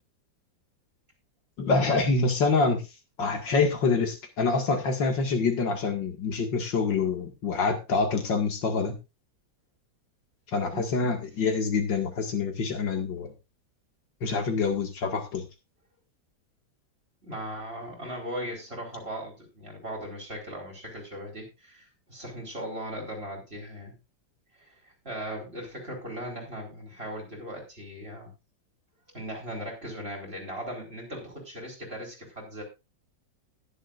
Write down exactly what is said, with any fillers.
بقى- بس انا خايف اخد الريسك. انا اصلا حاسس ان انا فاشل جدا عشان مشيت من الشغل و- وقعدت عاطل بسبب مصطفى ده. فانا حاسس ان انا يائس جدا وحاسس ان مفيش امل ومش عارف اتجوز، مش عارف اخطب. مع أنا بواجه الصراحة بعض يعني بعض المشاكل أو مشاكل شبه دي، بس إحنا إن شاء الله هنقدر نعديها يعني. آه، الفكرة كلها إن إحنا هنحاول دلوقتي آه، إن إحنا نركز ونعمل، لأن عدم إن أنت ما تاخدش ريسك ده ريسك في حد ذاته.